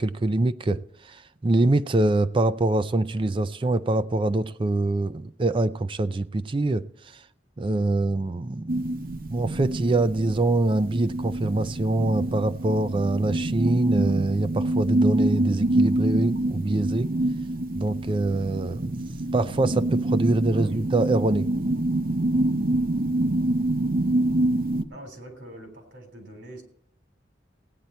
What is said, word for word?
quelques limites, limites euh, par rapport à son utilisation et par rapport à d'autres euh, A I comme ChatGPT. Euh, En fait, il y a, disons, un biais de confirmation euh, par rapport à la Chine. Euh, il y a parfois des données déséquilibrées ou biaisées. Donc, euh, parfois, ça peut produire des résultats erronés. Non, mais c'est vrai que le partage de données